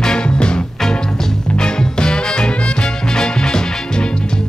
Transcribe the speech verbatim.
(no speech)